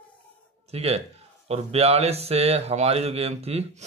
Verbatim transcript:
ठीक है। और बयालीस से हमारी जो गेम थी